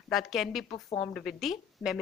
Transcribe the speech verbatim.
that can be performed with the memory